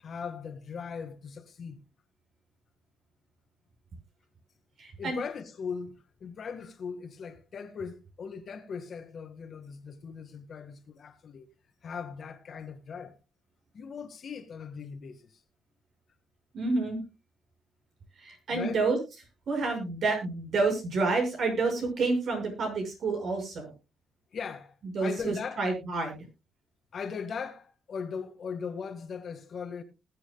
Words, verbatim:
have the drive to succeed. In And private school, in private school, it's like ten percent, only ten percent of you know the, the students in private school actually have that kind of drive. You won't see it on a daily basis, mhm. And right? those who have that those drives are those who came from the public school also. Yeah, Those either who that, strive hard. either that, or the or the ones that are scholar